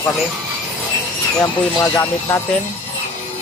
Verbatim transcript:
kami. Ayan po yung mga gamit natin.